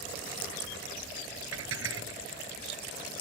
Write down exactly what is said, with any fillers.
(no speech)